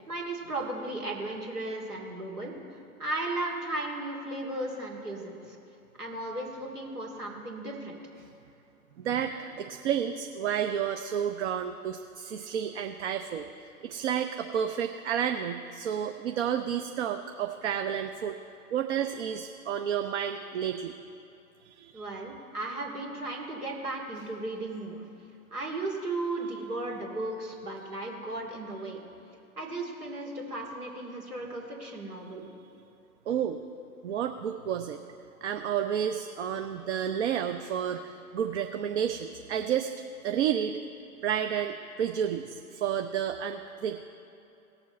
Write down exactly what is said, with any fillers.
Mine is probably adventurous and global. I love trying new flavors and cuisines. I'm always looking for something different. That explains why you're so drawn to Sicily and Thai food. It's like a perfect alignment. So, with all this talk of travel and food, what else is on your mind lately? Well, I have been trying to get back into reading more. I used to devour the books, but life got in the way. I just finished a fascinating historical fiction novel. Oh, what book was it? I'm always on the layout for good recommendations. I just reread Pride and Prejudice for the unth-